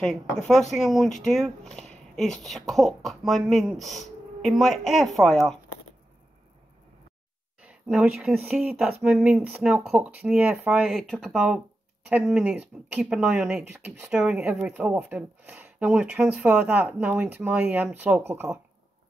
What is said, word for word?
thing. The first thing I'm going to do is to cook my mince in my air fryer. Now, as you can see, that's my mince now cooked in the air fryer. It took about ten minutes, but keep an eye on it. Just keep stirring it every so often. And I'm going to transfer that now into my um, slow cooker.